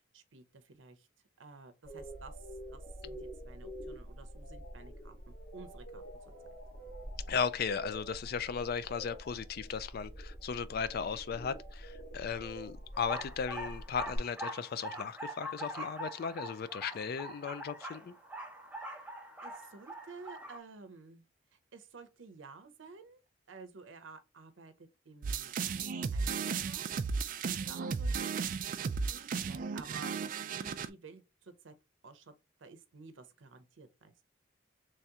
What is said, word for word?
später vielleicht. Äh, das heißt, das das sind jetzt meine Optionen oder so sind meine Karten, unsere Karten zurzeit. Ja, okay, also das ist ja schon mal, sage ich mal, sehr positiv, dass man so eine breite Auswahl hat. Ähm, arbeitet dein Partner denn als etwas, was auch nachgefragt ist auf dem Arbeitsmarkt? Also wird er schnell 'n neuen Job finden? Es sollte, ähm es sollte ja sein. Also, er a arbeitet im im I T-Bereich. Da sollte es gut sein, aber wie die Welt zurzeit ausschaut, da ist nie was garantiert, weißt du?